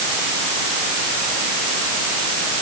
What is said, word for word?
(no speech)